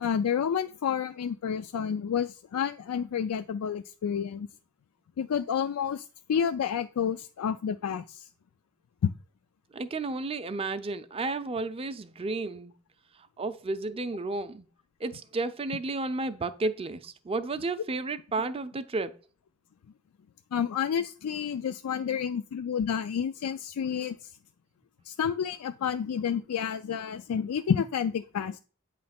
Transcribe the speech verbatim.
Uh, the Roman Forum in person was an unforgettable experience. You could almost feel the echoes of the past. I can only imagine. I have always dreamed of visiting Rome. It's definitely on my bucket list. What was your favorite part of the trip? Um, honestly, just wandering through the ancient streets, stumbling upon hidden piazzas, and eating authentic pasta.